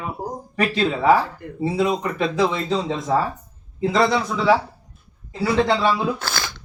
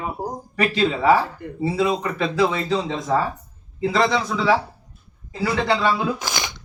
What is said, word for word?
పెట్టారు కదా. ఇందులో ఒక పెద్ద వైద్యం తెలుసా? ఇంద్రధనుసు ఉంటుందా? ఎన్ని ఉంటాయి దాని రంగులు?